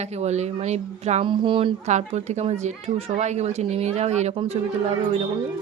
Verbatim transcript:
যাকে বলে মানে ব্রাহ্মণ, তারপর থেকে আমার জেঠু সবাইকে বলছে নেমে যাও, এরকম ছবি তোলা হবে ওই রকম।